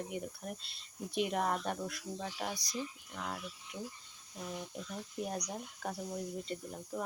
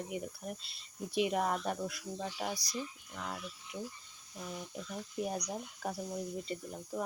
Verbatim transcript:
এখানে জিরা আদা রসুন বাটা আছে আর একটু এখানে পেঁয়াজ আর কাঁচামরিচ বেটে দিলাম। তো